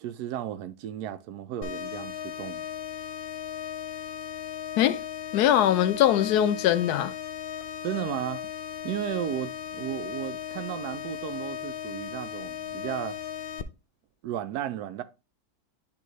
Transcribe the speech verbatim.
就是让我很惊讶，怎么会有人这样吃粽子？哎，没有啊，我们粽子是用蒸的啊。真的吗？因为我我我看到南部粽都是属于那种比较软烂软烂。